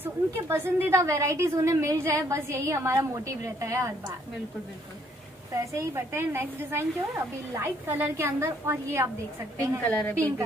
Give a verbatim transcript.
तो उनके पसंदीदा वेराइटीज उन्हें मिल जाए, बस यही हमारा मोटिव रहता है हर बार। बिल्कुल बिल्कुल। तो ऐसे ही बढ़ते हैं नेक्स्ट डिजाइन की ओर। अभी लाइट कलर के अंदर, और ये आप देख सकते हैं पिंक कलर है, पिंक